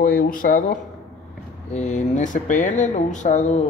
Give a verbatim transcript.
Lo he usado en S P L, lo he usado